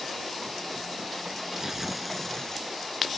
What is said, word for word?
(no speech)